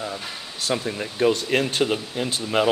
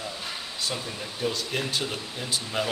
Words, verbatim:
uh, something that goes into the into the metal.